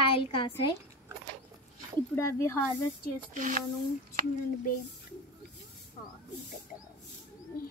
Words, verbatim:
కాయలు కాసాయి. ఇప్పుడు అవి హార్వెస్ట్ చేస్తున్నాను. చూడండి బేబీ పెద్దగా